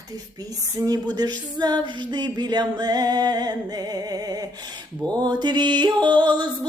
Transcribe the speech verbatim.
Ти в пісні будеш завжди біля мене, бо твій голос